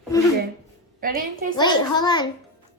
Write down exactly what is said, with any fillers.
Okay. Ready? Taste Wait, it? hold on.